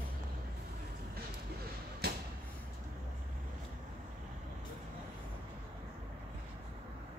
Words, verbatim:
(no speech)